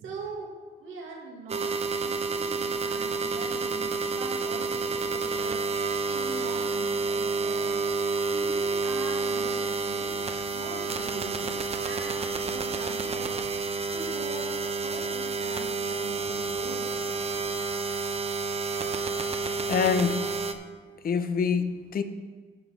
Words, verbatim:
So we are not and when we are also in modern generation, we are moving more slowly as uh, compared to more early generations in today's days. And if we think